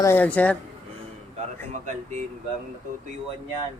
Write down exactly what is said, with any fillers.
Ayan, sir. Hmm, para tumagal din. Bang natutuyuan yan.